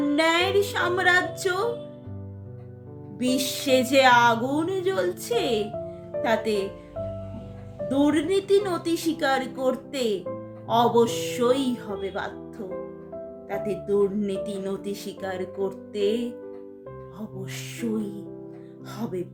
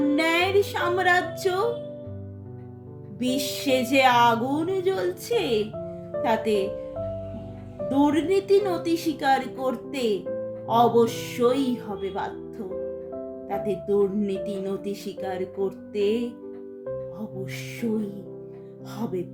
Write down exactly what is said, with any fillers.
অন্যায়ের সাম্রাজ্য। বিশ্বে যে আগুন জ্বলছে তাতে দুর্নীতি নতি স্বীকার করতে অবশ্যই হবে বাধ্য। তাতে দুর্নীতি নতি স্বীকার করতে অবশ্যই হবে